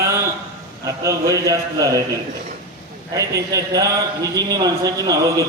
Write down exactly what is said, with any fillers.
आता वय जास्त झालंय त्यांचं काय त्याच्यापेक्षा ही जी मी माणसाची नावं घेतो